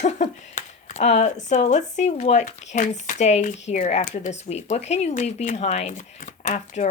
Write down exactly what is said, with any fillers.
uh, so let's see what can stay here after this week. What can you leave behind after